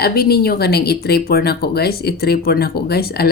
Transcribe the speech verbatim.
abi ninyo kanang i-tripor na ko guys, i-tripor na ko guys.